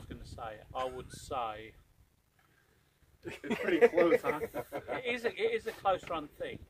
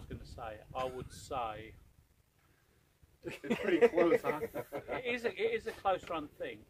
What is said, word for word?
I was going to say, I would say... It's pretty close, huh? It is, a, it is a close run thing.